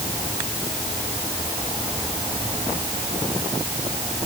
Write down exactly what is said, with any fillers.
(no speech)